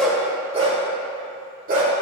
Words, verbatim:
(no speech)